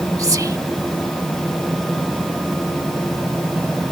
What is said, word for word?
See.